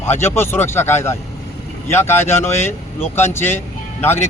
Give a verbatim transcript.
भाजप सुरक्षा कायदा आहे। या कायद्यान्वये लोकांचे नागरिक